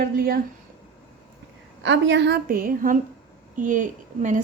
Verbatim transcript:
कर लिया। अब यहाँ पे हम ये मैंने